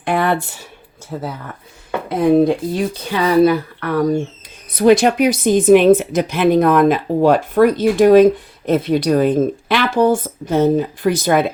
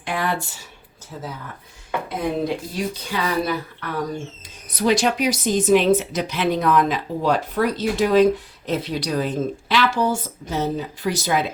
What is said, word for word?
adds to that. And you can um, switch up your seasonings depending on what fruit you're doing. If you're doing apples, then freeze-dried